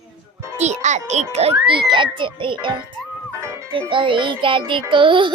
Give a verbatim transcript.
Chị ăn ít cái chị ăn chị ăn chị ăn ít cái chị cô